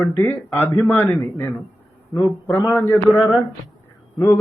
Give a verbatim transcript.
అభిమానిని నేను. నువ్వు ప్రమాణం చేద్దురారా? నువ్వు